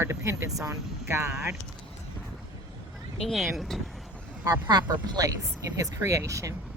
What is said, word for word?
our dependence on God and our proper place in his creation.